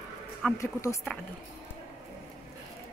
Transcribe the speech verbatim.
Am trecut o stradă.